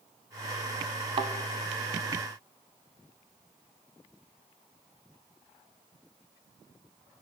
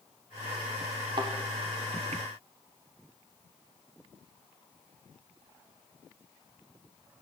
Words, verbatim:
(no speech)